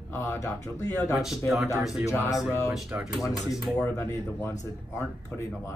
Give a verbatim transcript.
Uh, Doctor Leo, Doctor Bin, Doctor Gyro. Which doctors do you want to see, see more of any of the ones that aren't putting a lot